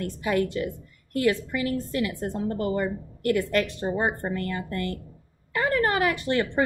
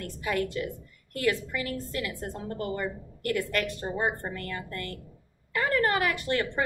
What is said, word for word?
these pages. He is printing sentences on the board. It is extra work for me, I think. I do not actually approve